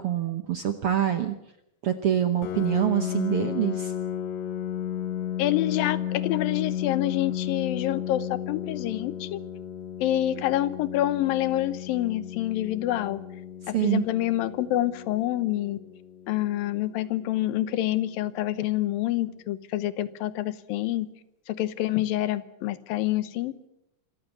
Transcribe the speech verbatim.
com com seu pai, pra ter uma opinião, assim, deles? Eles já é que na verdade esse ano a gente juntou só pra um presente e cada um comprou uma lembrancinha, assim, individual. Ah, por exemplo, Sei. a minha irmã comprou um fone, ah, meu pai comprou um, um creme que ela tava querendo muito, que fazia tempo que ela tava sem, só que esse creme já era mais carinho, assim.